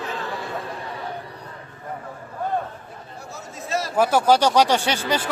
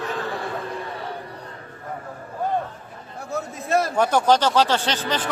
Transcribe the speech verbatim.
কত কত কত শেষ মেশ